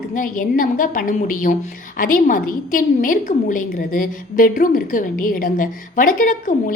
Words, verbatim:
என்னங்க பண்ண முடியும். அதே மாதிரி தென்மேற்கு மூலைங்கிறது பெட்ரூம் இருக்க வேண்டிய இடங்க. வடகிழக்கு மூலை